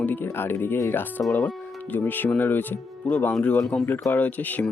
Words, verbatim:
ওদিকে আর এদিকে এই রাস্তা বরাবর জমির সীমানা রয়েছে। পুরো বাউন্ডারি ওয়াল কমপ্লিট করা রয়েছে।